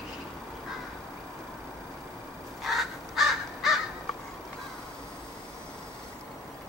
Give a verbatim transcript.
(no speech)